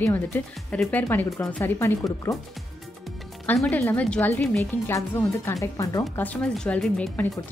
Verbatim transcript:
வந்துட்டு ரிப்பேர் பண்ணி கொடுக்குறோம், சரி பண்ணி கொடுக்குறோம். அது மட்டும் இல்லாமல் ஜுவல்லரி மேக்கிங் கிளாஸஸும் வந்து கண்டக்ட் பண்ணுறோம். கஸ்டமைஸ் ஜுவல்லரி மேக் பண்ணி கொடுத்து